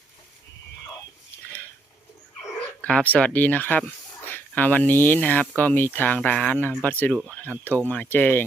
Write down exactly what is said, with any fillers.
ครับสวัสดีนะครับวันนี้นะครับก็มีทางร้านนะวัสดุนะครับโทรมาแจ้ง